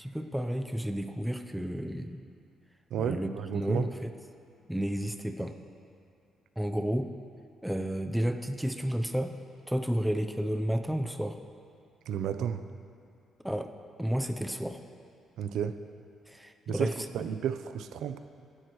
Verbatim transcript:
petit peu pareil que j'ai découvert que Ouais, euh, le Père Noël, en raconte-moi. fait, n'existait pas. En gros, euh, déjà, petite question comme ça, toi, t'ouvrais les cadeaux le matin ou le soir? Le matin. Ah, moi, c'était le soir. Ok. Mais ça, je Bref, trouve ça hyper frustrant.